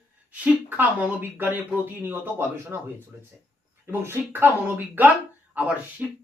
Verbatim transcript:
শিক্ষা মনোবিজ্ঞানের প্রতিনিয়ত গবেষণা হয়ে চলেছে এবং শিক্ষা মনোবিজ্ঞান আবার শিক্ষা